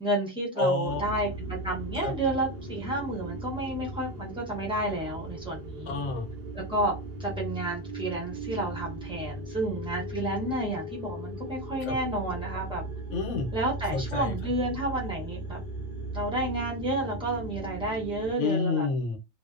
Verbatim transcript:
เงินที่อ๋เราได้อ เป็นประจำ เงีค้ย รับ เดือนละ สี่ห้าหมื่น มันก็ไม่ ไม่ค่อย มันก็จะไม่ได้แล้วในส่วนนี้ เออ แล้วก็จะเป็นงาน Freelance ที่เราทำแทน ซึ่งงาน Freelance เนี่ย อย่างที่บอกมันก็ไม่ค่อยแนครับ ่นอนนะคะ แบบอืม แล้วแตเ่ข้าใชจ่วงคเรดับ ือน ถ้าวันไหนแบบเราได้งานเยอะ เราก็มีรายได้เยอะ อืเดือนละแบบ ม